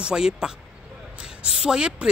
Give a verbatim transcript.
voyez pas. Soyez prêts.